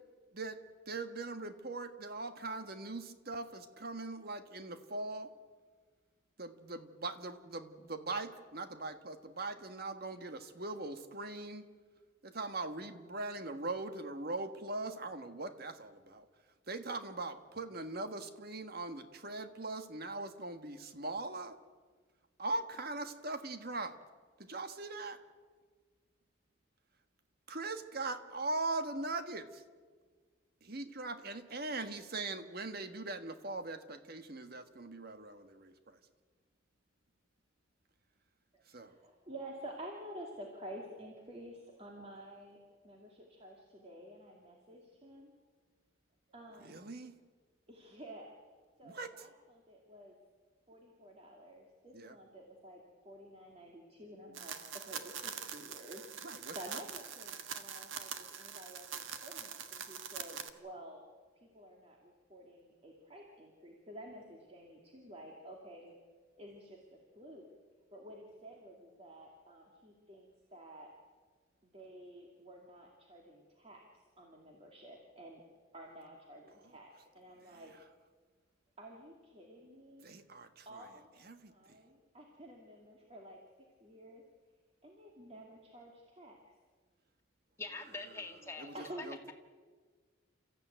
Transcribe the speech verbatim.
that there's been a report that all kinds of new stuff is coming, like in the fall. The the the the, the bike, not the Bike Plus, the bike is now going to get a swivel screen. They're talking about rebranding the Road to the Road Plus. I don't know what that's all about. They talking about putting another screen on the Tread Plus. Now it's going to be smaller. All kind of stuff he dropped. Did y'all see that? Chris got all the nuggets. He dropped, and, and he's saying when they do that in the fall, the expectation is that's going to be right around when they raise prices. So. Yeah, so I noticed a price increase on my membership charge today, and I messaged him. Um, really? Yeah. So what? Last month it was forty-four dollars. This yeah. month it was like forty-nine ninety-two, and I'm like, okay, this is weird. Right, so I messaged him, and I was like, is anybody else reporting this? And he said, well, people are not reporting a price increase. Because I messaged Jamie too, like, okay, is this just a fluke? But what he said was is that um, he thinks that they were not charging tax on the membership and are now charging tax. And I'm like, are you kidding me? They are trying everything. I've been a member for like six years, and they've never charged tax. Yeah, I've been paying tax.